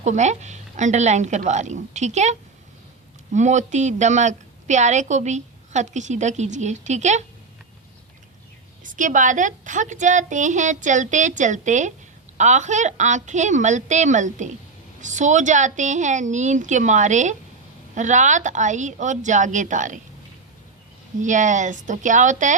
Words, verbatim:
को मैं अंडरलाइन करवा रही हूँ, ठीक है। मोती, दमक, प्यारे को भी खत कशीदा कीजिए, ठीक है। इसके बाद है थक जाते हैं चलते चलते, आखिर आंखें मलते मलते, सो जाते हैं नींद के मारे, रात आई और जागे तारे। यस, तो क्या होता है,